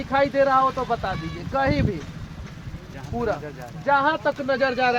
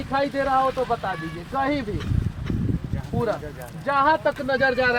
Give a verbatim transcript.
दिखाई दे रहा हो तो बता दीजिए, कहीं भी पूरा जहाँ तक नजर जा रहा है।